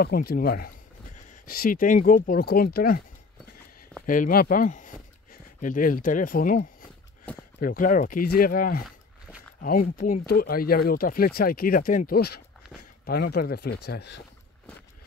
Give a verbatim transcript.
a continuar. Si tengo por contra el mapa, el del teléfono, pero claro, aquí llega a un punto, ahí ya veo otra flecha, hay que ir atentos para no perder flechas.